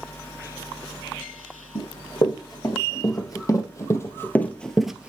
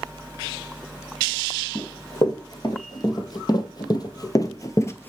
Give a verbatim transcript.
(no speech)